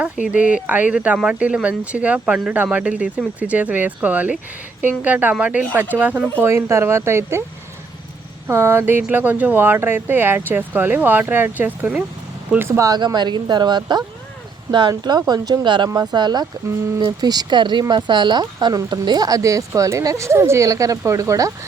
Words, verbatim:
ఇది ఐదు టమాటీలు మంచిగా పండు టమాటీలు తీసి మిక్సీ చేసి వేసుకోవాలి. ఇంకా టమాటీలు పచ్చివాసన పోయిన తర్వాత అయితే దీంట్లో కొంచెం వాటర్ అయితే యాడ్ చేసుకోవాలి. వాటర్ యాడ్ చేసుకుని పులుసు బాగా మరిగిన తర్వాత దాంట్లో కొంచెం గరం మసాలా, ఫిష్ కర్రీ మసాలా అని ఉంటుంది, అది వేసుకోవాలి. నెక్స్ట్ జీలకర్ర పొడి కూడా